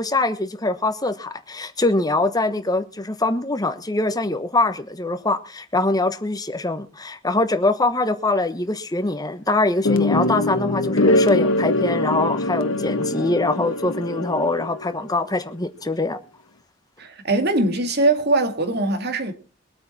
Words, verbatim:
下一个学期开始画色彩，就你要在那个就是帆布上，就有点像油画似的，就是画，然后你要出去写生，然后整个画画就画了一个学年，大二一个学年，然后大三的话就是摄影、拍片，然后还有剪辑，然后做分镜头，然后拍广告、拍成品，就这样。哎，那你们这些户外的活动的话，它是